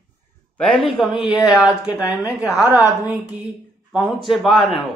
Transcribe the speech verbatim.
पहली कमी यह है आज के टाइम में कि हर आदमी की पहुंच से बाहर है वो।